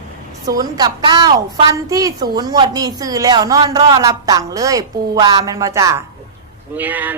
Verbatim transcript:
ศูนย์กับเก้าฟันที่ศูนย์งวดนี้ซื้อแล้วนอนรอรับตังค์เลยปูวาแม่นบ่จ้า